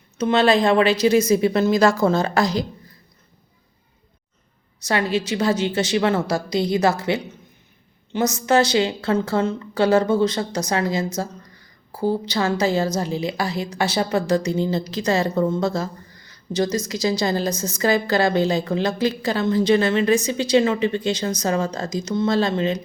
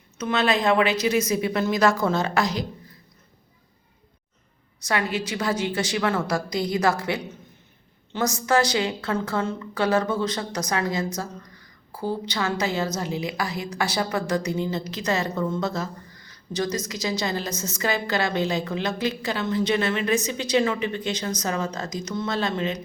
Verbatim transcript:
तुम्हाला ह्या वड्याची रेसिपी पण मी दाखवणार आहे. सांडग्याची भाजी कशी बनवतात तेही दाखवेल. मस्त असे खणखण कलर बघू शकता सांडग्यांचा, खूप छान तयार झालेले आहेत. अशा पद्धतीने नक्की तयार करून बघा. ज्योतिष किचन चॅनलला सबस्क्राईब करा, बेल आयकॉनला क्लिक करा, म्हणजे नवीन रेसिपीचे नोटिफिकेशन सर्वात आधी तुम्हाला मिळेल.